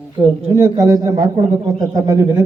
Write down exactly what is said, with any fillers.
junior ಕಾಲೇಜ್ನ ಮಾಡ್ಕೊಡ್ಬೇಕು ಅಂತ ತಮ್ಮಲ್ಲಿ ವಿನಂತಿ